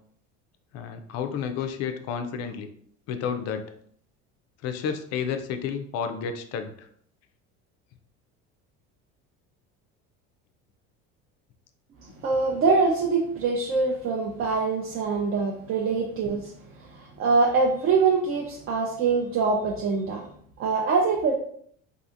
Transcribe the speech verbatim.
and how to negotiate confidently. Without that, freshers either settle or get stuck. Uh, there are also the pressure from parents and uh, relatives. Uh, everyone keeps asking job agenda. Uh, as I